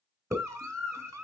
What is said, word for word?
(no speech)